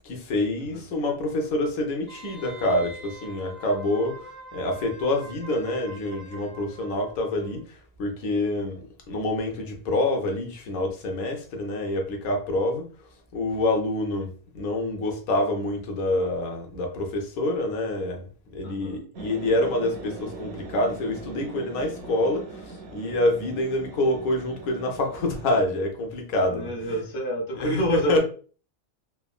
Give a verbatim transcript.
que fez uma professora ser demitida, cara. Tipo assim, acabou, é, afetou a vida, né, de, de uma profissional que estava ali, porque no momento de prova ali, de final de semestre, né, ia aplicar a prova, o aluno não gostava muito da, da professora, né, ele, e ele era uma das pessoas complicadas. Eu estudei com ele na escola e a vida ainda me colocou junto com ele na faculdade, é complicado. Meu Deus do céu, tô curioso.